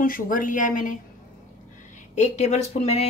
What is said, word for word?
sugar लिया है मैंने, एक टेबलस्पून मैंने